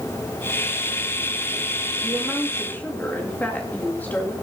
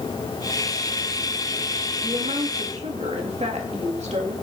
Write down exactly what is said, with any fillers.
The amount of sugar and fat you start